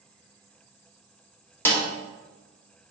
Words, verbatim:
(no speech)